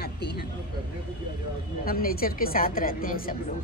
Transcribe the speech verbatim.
आती हैं। हम नेचर के साथ रहते हैं सब लोग।